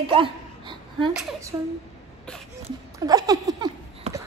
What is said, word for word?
Ika. Ha? Son.